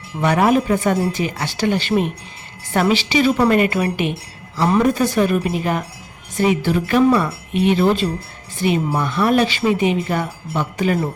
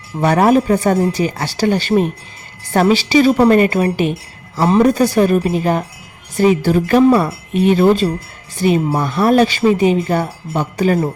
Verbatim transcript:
వరాలు ప్రసాదించే అష్టలక్ష్మి సమిష్టి రూపమైనటువంటి అమృత స్వరూపిణిగా, శ్రీ దుర్గమ్మ ఈరోజు శ్రీ మహాలక్ష్మీదేవిగా భక్తులను